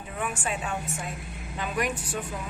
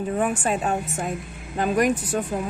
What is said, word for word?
the wrong side outside, and I'm going to sew from